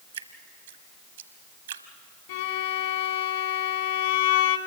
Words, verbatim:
(no speech)